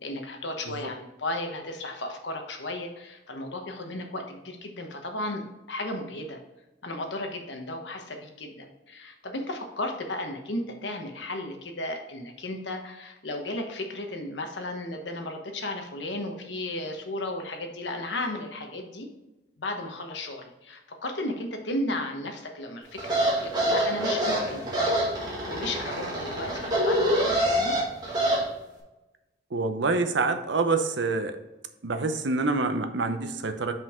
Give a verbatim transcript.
لإنك هتقعد شوية على بالضبط. الموبايل، هتسرح في أفكارك شوية، فالموضوع بياخد منّك وقت كبير جدًا، فطبعًا حاجة مُجهدة، أنا مقدّرة جدًا ده وحاسة بيك جدًا. طَب أنت فكّرت بقى إنّك أنت تعمل حَل كده، إنّك أنت لو جالك فكرة إن مثلًا ده أنا ما ردّيتش على فُلان وفي صورة والحاجات دي، لأ أنا هاعمل الحاجات دي بعد ما أخلّص شُغلي، فكّرت إنّك أنت تمنع عن نَفْسك لمّا الفكرة تيجي لك، لأ أنا مش هاعمل ده، مش هارُد دلوقتي بعد ما أخلّص شُغلي؟ والله ساعات آه، بس باحس إن أنا ما ما ما عنديش سيطرة